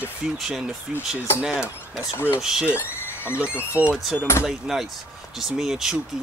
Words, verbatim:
the future and the future is now. That's real shit. I'm looking forward to them late nights. Just me and Chuki.